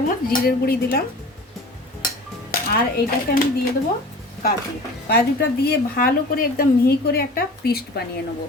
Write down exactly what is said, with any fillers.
জিরের গুঁড়ি দিলাম, আর এইটাকে আমি দিয়ে দেবো কাজু। কাজুটা দিয়ে ভালো করে একদম মিহি করে একটা পেস্ট বানিয়ে নেবো।